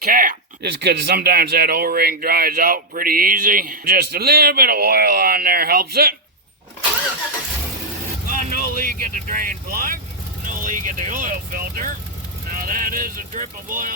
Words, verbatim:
cap. Just because sometimes that O-ring dries out pretty easy. Just a little bit of oil on there helps it. Oh, no leak at the drain plug. No leak at the oil filter. Now that is a drip of oil